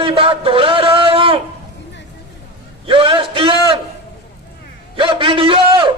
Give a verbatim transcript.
बात दोहरा रहा हूं, यो एसडीएम, यो बीडीओ